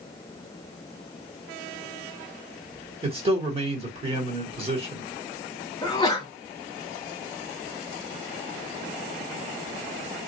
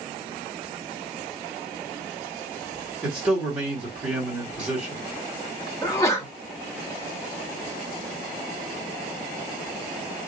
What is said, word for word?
it still remains a preeminent position.